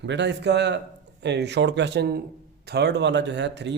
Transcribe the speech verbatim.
बेटा इसका short question third वाला जो है थ्री